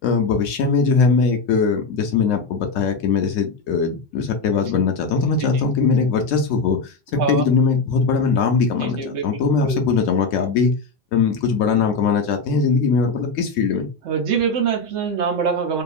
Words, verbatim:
अ, भविष्य में जो है मैं एक जैसे मैंने आपको बताया कि मैं जैसे अ, सट्टेबाज़ बनना चाहता हूँ, तो मैं जी, चाहता जी। हूँ कि मेरा एक वर्चस्व हो, सट्टे की हाँ। दुनिया में एक बहुत बड़ा मैं नाम भी जी, कमाना जी, चाहता हूँ। तो मैं आपसे बिल्कुल। पूछना चाहूँगा कि आप भी उम, कुछ बड़ा नाम कमाना चाहते हैं ज़िंदगी में और मतलब किस फ़ील्ड में? हाँ जी, बिल्कुल मैं अपना नाम बड़ा क कमा